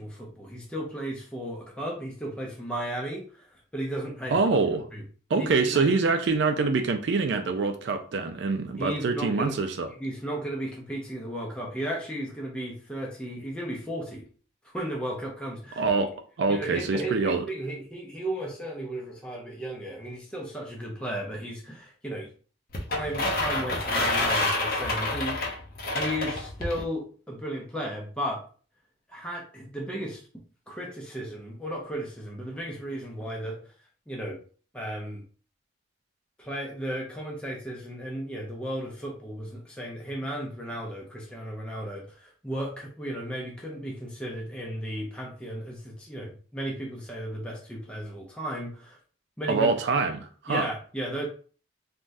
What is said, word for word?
football. He still plays for a club. He still plays for Miami, but he doesn't play for the Oh, country. okay. He's So he's actually not going to be competing at the World Cup then in about he's thirteen not months gonna or so. he's not going to be competing at the World Cup. He actually is going to be thirty. He's going to be forty when the World Cup comes. Oh, You know, okay. he, So he's pretty he, old. he, he, he almost certainly would have retired a bit younger. I mean, he's still such a good player, but he's, you know, I'm, I'm waiting for him. He, he is still a brilliant player, but had the biggest criticism, or not criticism, but the biggest reason why that, you know, um, play the commentators and, and you know the world of football was saying that him and Ronaldo, Cristiano Ronaldo, work you know maybe couldn't be considered in the pantheon as it's, you know many people say they're the best two players of all time. Many Of all people, time, huh? yeah, yeah, they're